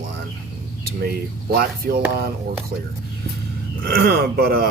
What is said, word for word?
line. To me, black fuel line or clear. But uh